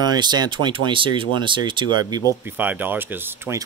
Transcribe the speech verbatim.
I understand twenty twenty Series one and Series two would be both be five dollars because twenty